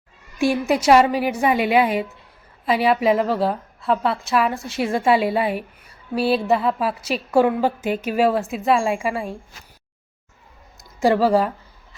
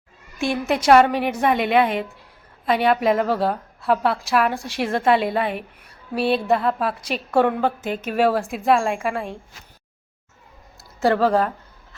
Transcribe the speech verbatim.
तीन ते चार मिनिट झालेले आहेत आणि आपल्याला बघा हा पाक छान असा शिजत आलेला आहे। मी एकदा हा पाक चेक करून बघते की व्यवस्थित झालाय का नाही। तर बघा